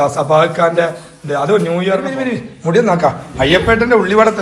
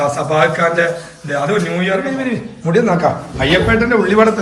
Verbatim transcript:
സഭാക്കാന്റെ അത് new year മുടി നോക്കാം അയ്യപ്പേട്ടന്റെ ഉള്ളിവട